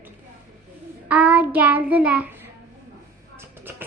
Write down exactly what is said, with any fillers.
Aa, geldiler.